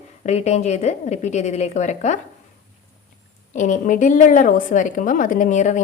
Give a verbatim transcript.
Retain ചെയ്ത് repeat ചെയ്ത് ഇതിലേക്ക് വരക്കുക. ഇനി മിഡിലുള്ള റോസ് വരയ്ക്കുമ്പം അതിൻ്റെ മിറർ